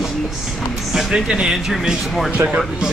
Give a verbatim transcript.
I think an Andrew makes more torque.